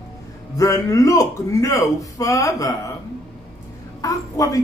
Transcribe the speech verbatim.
then look no further. Aqua